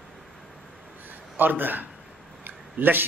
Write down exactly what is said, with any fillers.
और the lush